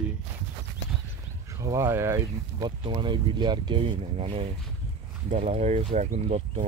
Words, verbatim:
সবাই বর্তমানে এই বিলে আর কেউই নেই, মানে বেলা হয়ে গেছে এখন বর্তমানে